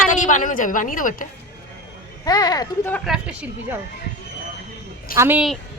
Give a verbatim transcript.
তাড়াতাড়ি বানানো যাবে, বানিয়ে দেবো একটা। হ্যাঁ হ্যাঁ, তুমি তোমার ক্রাফটের শিল্পী, যাও। আমি